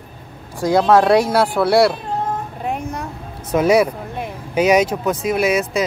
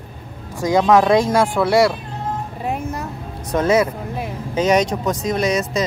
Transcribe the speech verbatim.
Se llama Reina Soler. Reina Soler. Soler. Ella ha hecho posible este